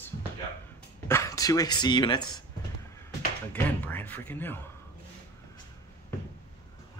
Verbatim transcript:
Yep. Two A C units. Again, brand freaking new.